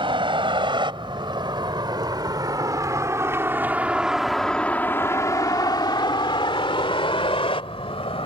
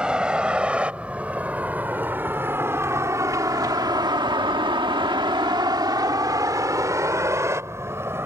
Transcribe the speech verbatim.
(no speech)